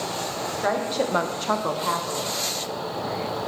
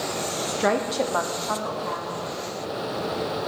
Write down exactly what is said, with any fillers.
Striped Chipmunk Choco Pack.